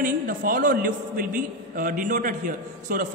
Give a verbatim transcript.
the follow lift will be uh, denoted here. So the